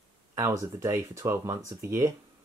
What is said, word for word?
hours of the day for twelve months of the year.